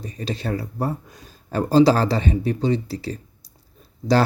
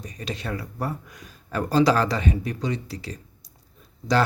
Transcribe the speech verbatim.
এটা খেয়াল রাখবা। অন দ্য আদার হ্যান্ড বিপরীত দিকে দ্য